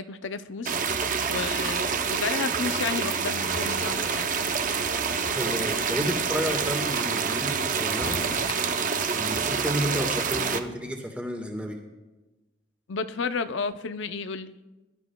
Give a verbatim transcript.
محتاجة فلوس وجالها فلوس يعني لوحدها. جربتي تتفرجي على افلام انجليزي ولا كان مثلا ترشحي لي تيجي في الافلام الاجنبي؟ بتفرج اه فيلم ايه قولي.